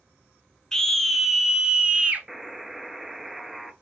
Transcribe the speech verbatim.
(no speech)